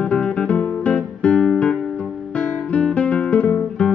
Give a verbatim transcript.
(no speech)